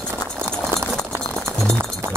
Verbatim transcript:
(no speech)